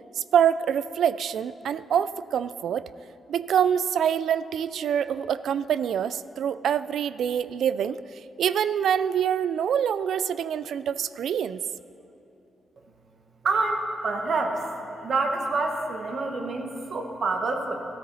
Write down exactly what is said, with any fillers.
spark reflection, and offer comfort, become silent teacher who accompany us through everyday living, even when we are no longer sitting in front of screens. And perhaps that is why cinema remains so powerful.